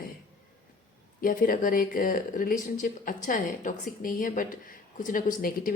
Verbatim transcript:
है, या फिर अगर एक रिलेशनशिप अच्छा है, टॉक्सिक नहीं है बट कुछ ना कुछ नेगेटिव